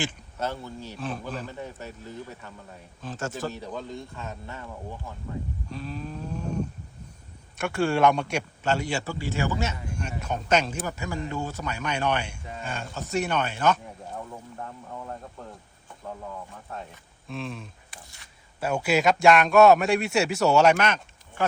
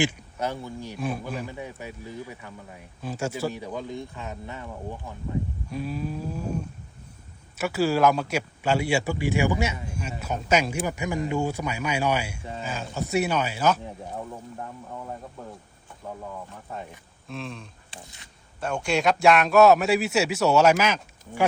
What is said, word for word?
ถ้าหงุดหงิดผมก็เลยไม่ได้ไปรื้อไปทำอะไรแต่จะมีแต่ว่ารื้อคานหน้ามาโอเวอร์ฮอนใหม่ก็คือเรามาเก็บรายละเอียดพวกดีเทลพวกเนี้ยของแต่งที่แบบให้มันดูสมัยใหม่หน่อยอ่าคอสซี่หน่อยเนาะเนี่ยจะเอาลมดำเอาอะไรก็เปิดหล่อๆมาใส่อืมแต่โอเคครับยางก็ไม่ได้วิเศษพิโสอะไรมากก็